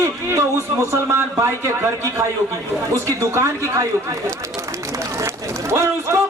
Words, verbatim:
तो उस मुसलमान भाई के घर की खाई होगी, उसकी दुकान की खाई होगी, और उसको